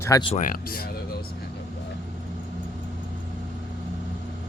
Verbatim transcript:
touch lamps. Yeah, they're those kind of. Uh...